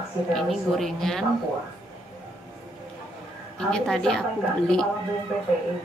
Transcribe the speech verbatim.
Ini gorengan. Ini tadi aku beli